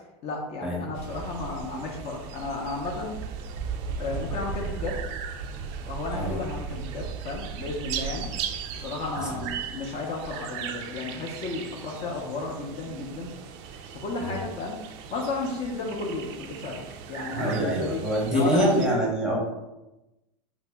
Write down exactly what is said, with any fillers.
لا يعني أيوة. انا بصراحه ما ما عملتش فرح. انا عامه آه، ممكن اعمل كده بجد، وهو انا غالبا هعمل كده بجد فاهم باذن الله يعني. بصراحه انا مش عايز افرح على الولاد، يعني بحس الافراح فيها افوار جدا جدا في كل حاجه فاهم. وانا بصراحه مش هسيب الدم كله في الشارع يعني. ايوه ايوه، هو دينيا يعني اه